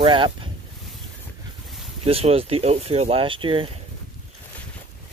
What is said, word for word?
wrap. This was the oat field last year.